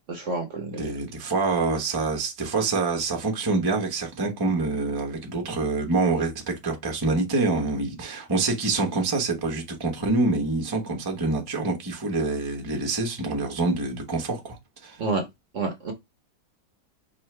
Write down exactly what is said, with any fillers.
Le choix un peu le Des, des fois, ça, des fois ça, ça fonctionne bien avec certains comme euh, avec d'autres. euh, Bon, on respecte leur personnalité. On, ils- on sait qu'ils sont comme ça, c'est pas juste contre nous, mais ils sont comme ça de nature, donc il faut les, les laisser dans leur zone de, de confort, quoi. Ouais, ouais.